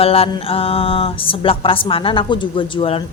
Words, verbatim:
jualan uh, seblak prasmanan, aku juga jualan